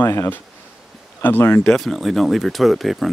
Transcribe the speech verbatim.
I have. I've learned definitely don't leave your toilet paper in